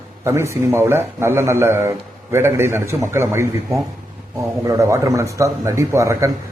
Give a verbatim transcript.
தமிழ் சினிமாவில் நல்ல நல்ல வேடங்களில் நடிச்சு மக்களை மகிழ்விப்போம். உங்களோட வாட்டர்மெலன் ஸ்டார் நடிப்பு அரக்கன்